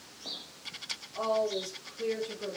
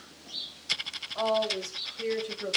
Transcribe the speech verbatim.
All was clear to her